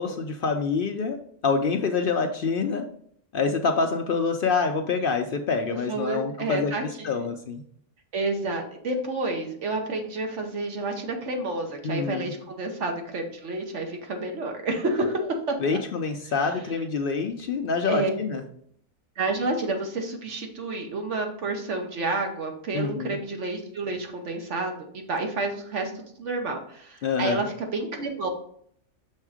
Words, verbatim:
Almoço de família, alguém fez a gelatina, aí você tá passando pelo doce, "Ah, eu vou pegar", aí você pega, mas não é um pra É, fazer tá aqui. questão, assim. Exato. Depois, eu aprendi a fazer gelatina cremosa, que aí vai leite Hum. condensado e creme de leite, aí fica melhor. Leite condensado e creme de leite na É. gelatina? Na gelatina, você substitui uma porção de água pelo creme Uhum. de leite e o leite condensado e ba e faz o resto tudo normal. Aí ela Hã. fica bem cremosa.